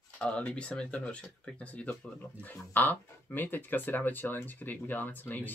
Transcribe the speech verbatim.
Ale líbí se mi ten vršek, pěkně se ti to povedlo. Děkuji. A my teďka si dáme challenge, kdy uděláme co nejvíc